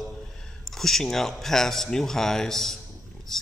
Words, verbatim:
pushing out past new highs.